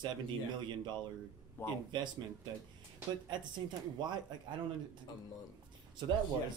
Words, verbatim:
seventy yeah. million dollar wow. investment. That, but at the same time, why? Like I don't understand. A month. So that was